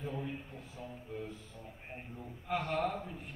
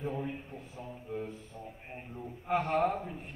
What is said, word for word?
zéro huit pour cent de sang anglo-arabe.